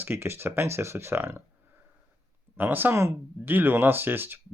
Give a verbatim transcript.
скільки ж це пенсія соціальна. А на самом деле у нас є